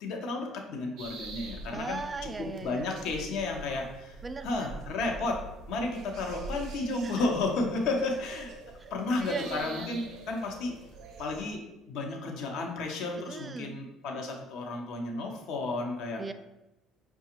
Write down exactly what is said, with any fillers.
tidak terlalu dekat dengan keluarganya ya, karena kan Ah, ya cukup ya ya. banyak case-nya yang kayak, Bener "Hah, bener. repot, mari kita taruh panti jompo." Pernah nggak Iya tuh? iya Karena iya. mungkin kan pasti apalagi banyak kerjaan, pressure, terus Mhm. mungkin pada saat itu orang tuanya nelfon kayak Iya.